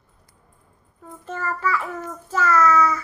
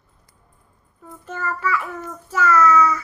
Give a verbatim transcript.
Oke, Bapak lucu.